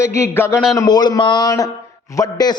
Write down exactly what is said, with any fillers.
ਗਗਨ ਅਨਮੋਲ ਮਾਨ ਵੱਡੇ